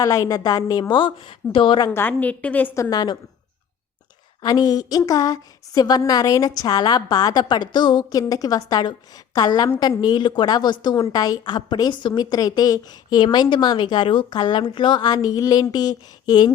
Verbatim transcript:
అయిన దాన్నేమో దూరంగా నెట్టివేస్తున్నాను అని ఇంకా శివనారాయణ చాలా బాధపడుతూ కిందకి వస్తాడు. కళ్ళంట నీళ్లు కూడా వస్తూ ఉంటాయి. అప్పుడే సుమిత్ర అయితే, ఏమైంది మావయ్య గారు, కళ్ళంట్లో ఆ నీళ్ళేంటి, ఏం